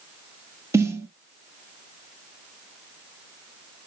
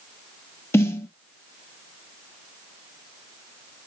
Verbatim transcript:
(no speech)